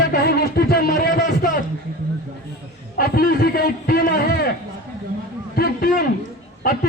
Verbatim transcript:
काही गोष्टीच्या मर्यादा असतात. आपली जी काही टीम आहे ती टीम